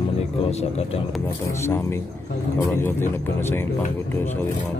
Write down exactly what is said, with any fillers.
menika sakadang motor sami kula nyuwun pinepene saking panggoda saling